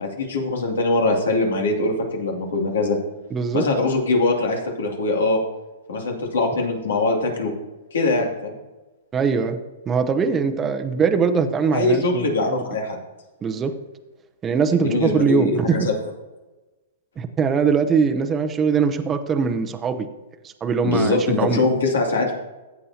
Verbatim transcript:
هتيجي تشوفه مثلا تاني مره هتسلم عليه تقول له فاكر لما كنا كذا، مثلا بالظبط. تعوزوا تجيبوا اكل عايز تاكل يا اخويا اه، فمثلا تطلعوا اتنين مع بعض تاكلوا كده يعني فاهم. ايوه، ما هو طبيعي، انت اجباري برضه هتتعامل مع اي الناس و... شغل بيعرف اي حد، بالظبط. يعني الناس انت بتشوفها بالنسبه كل يوم. لي حاجه ثابته. يعني انا دلوقتي الناس اللي معايا في الشغل دي انا بشوفها اكتر من صحابي، صحابي اللي هم بالظبط، عشرة انت عمر. بتشوفهم تسع ساعات